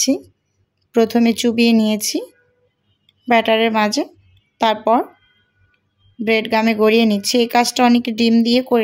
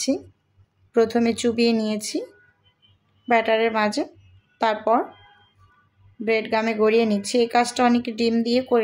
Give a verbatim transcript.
নিচ্ছি। প্রথমে চুবিয়ে নিয়েছি ব্যাটারের মাঝে, তারপর ব্রেড গামে গড়িয়ে নিচ্ছি। এই কাজটা অনেকে ডিম দিয়ে করে